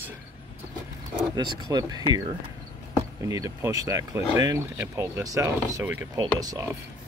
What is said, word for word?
this clip here, we need to push that clip in and pull this out so we can pull this off.